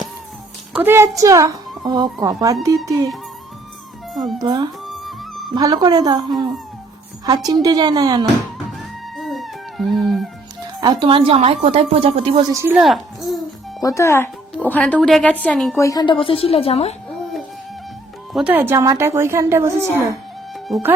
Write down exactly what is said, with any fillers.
কোথায় যাচ্ছ? ও কপার দিতে। বাবা ভালো করে দাও। হুম হাত চিনতে যায় না জানো। হুম আর তোমার জামাই কোথায় প্রজাপতি বসেছিল? কোথায়? ওখানে তো উড়ে গেছে জানি। কইখানটা বসেছিল জামাই? কোথায় জামাটা? কইখানটা বসেছিল? ওখানে।